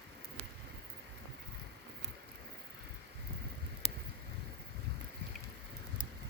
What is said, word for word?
(no speech)